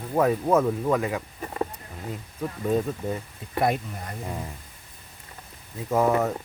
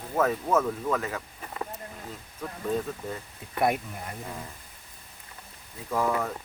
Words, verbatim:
วัววัวล้วนๆเลยครับนี่สุดเบอร์สุดเบอร์ติดไก่หงายนี่ก็